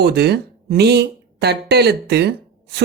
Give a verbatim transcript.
இப்போது நீ தட்டெழுத்து